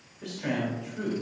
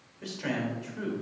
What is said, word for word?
This trend, true,